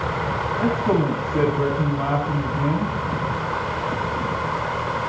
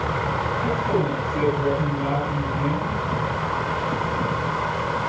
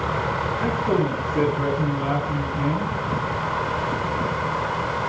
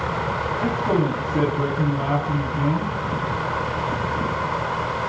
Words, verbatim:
Excellent, said Breckenridge laughing again.